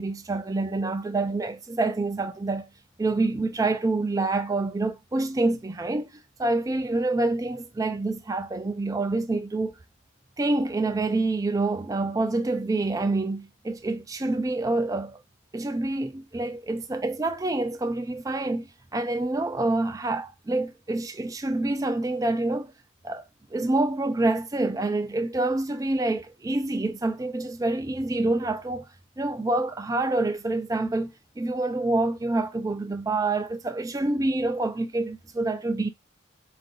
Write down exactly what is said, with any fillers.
big struggle. And then after that, you know exercising is something that you know we, we try to lack or you know push things behind. So I feel, you know when things like this happen, we always need to think in a very, you know uh, positive way. I mean, it, it should be a, a it should be like it's it's nothing, it's completely fine. And then, you know uh, ha- like it, sh- it should be something that, you know uh, is more progressive, and it, it turns to be like easy. It's something which is very easy. You don't have to, you know work hard on it. For example, if you want to walk, you have to go to the park. It's, it shouldn't be, you know complicated so that you